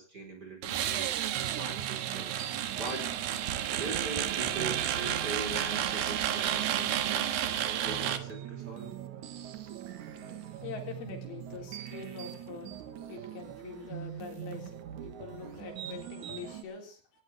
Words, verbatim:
sustainability. But there are many people who say that it to solve. Yeah, definitely. The scale of uh, it can feel uh, paralyzing. People look at melting glaciers